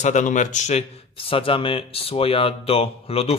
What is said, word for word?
Zasada numer trzy. Wsadzamy słoja do lodówki.